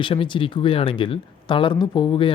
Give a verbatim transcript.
വിഷമിച്ചിരിക്കുകയാണെങ്കിൽ, തളർന്നു പോവുകയാണെങ്കിൽ